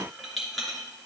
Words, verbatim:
(no speech)